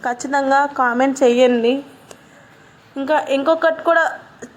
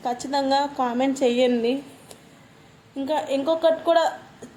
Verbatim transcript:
ఖచ్చితంగా కామెంట్ చేయండి. ఇంకా ఇంకొకటి కూడా